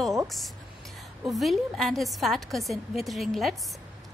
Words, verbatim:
dogs, William and his fat cousin with ringlets,